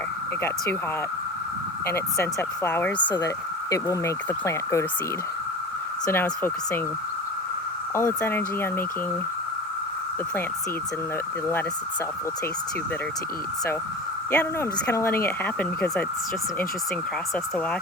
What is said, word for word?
It got too hot and it sent up flowers so that it will make the plant go to seed. So now it's focusing all its energy on making the plant seeds, and the, the lettuce itself will taste too bitter to eat. So yeah, I don't know, I'm just kind of letting it happen because it's just an interesting process to watch.